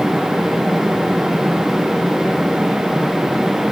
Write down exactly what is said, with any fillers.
(no speech)